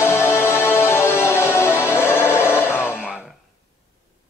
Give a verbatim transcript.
Oh my.